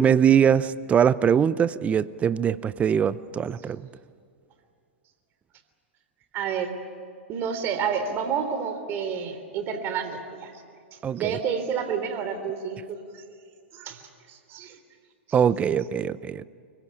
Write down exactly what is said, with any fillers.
me digas todas las preguntas y yo te, después te digo todas las preguntas. A ver, no sé, a ver, vamos como que intercalando. Ya, okay. Ya yo te hice la primera, ahora tú sí. Ok, ok, ok.